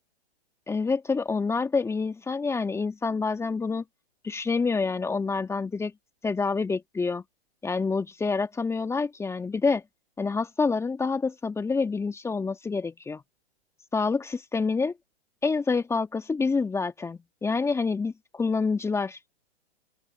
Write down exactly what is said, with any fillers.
Evet, tabii onlar da bir insan yani. İnsan bazen bunu düşünemiyor yani. Onlardan direkt tedavi bekliyor. Yani mucize yaratamıyorlar ki yani. Bir de hani hastaların daha da sabırlı ve bilinçli olması gerekiyor. Sağlık sisteminin en zayıf halkası biziz zaten. Yani hani biz kullanıcılar.